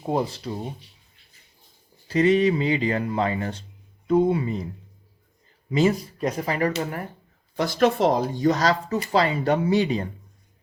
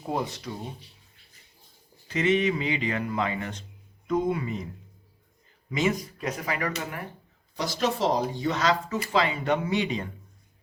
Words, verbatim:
equals to three median minus two mean. Means कैसे find out करना है? First of all you have to find the median.